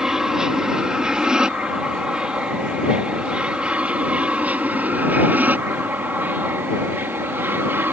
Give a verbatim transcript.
(no speech)